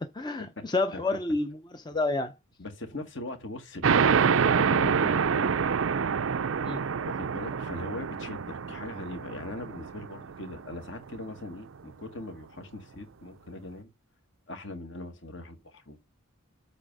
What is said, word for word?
بسبب حوار الممارسه ده يعني. بس في نفس الوقت بص مم. البنات في الهواية بتشدك حاجة غريبة. يعني أنا بالنسبة لي برضه كده، أنا ساعات كده مثلا إيه، من كتر ما بيوحشني الصيد ممكن أجي أنام أحلم إن أنا مثلا رايح البحر